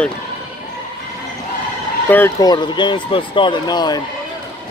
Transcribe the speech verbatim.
Third quarter. The game's supposed to start at nine.